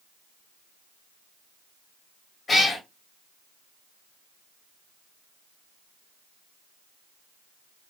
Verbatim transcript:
(no speech)